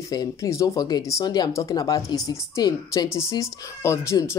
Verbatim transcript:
Please don't forget, the Sunday I'm talking about is sixteenth, twenty-sixth of June